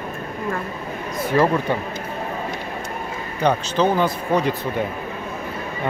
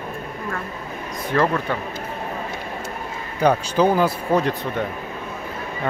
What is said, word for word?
Да. С йогуртом. Так, что у нас входит сюда?